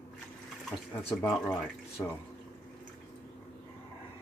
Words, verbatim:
That's, that's about right. So